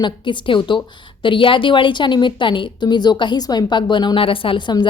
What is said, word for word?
नक्कीच ठेवतो। तर या दिवाळीच्या निमित्ताने तुम्ही जो काही स्वयंपाक बनवणार असाल, समजा